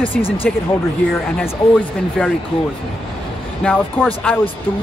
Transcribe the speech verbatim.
A season ticket holder here and has always been very cool with me. Now, of course, I was thrilled